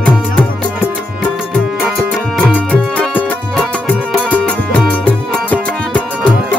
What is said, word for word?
(no speech)